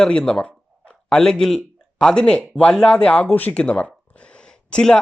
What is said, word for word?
അറിയുന്നവർ അല്ലെങ്കിൽ അതിനെ വല്ലാതെ ആഘോഷിക്കുന്നവർ ചില